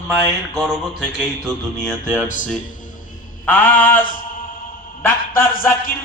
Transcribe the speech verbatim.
মায়ের গর্ভ থেকেই তো দুনিয়াতে আসছে। আজ ডাক্তার জাকির